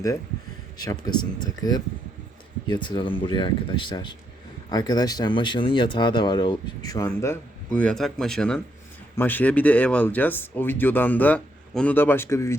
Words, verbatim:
de şapkasını takıp yatıralım buraya arkadaşlar. Arkadaşlar Maşa'nın yatağı da var şu anda. Bu yatak Maşa'nın. Maşa'ya bir de ev alacağız. O videodan da onu da başka bir video